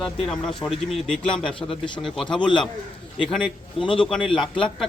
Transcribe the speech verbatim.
আমরা সরেজমিনে দেখলাম, ব্যবসাদারদের সঙ্গে কথা বললাম, এখানে কোনো দোকানের লাখ লাখ টাকা